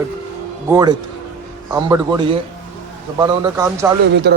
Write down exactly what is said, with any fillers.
गोड आहेत, आंबट गोड. हे बनवणं काम चालू आहे मित्र.